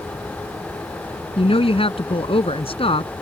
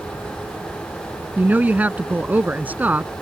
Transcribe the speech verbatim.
You know you have to pull over and stop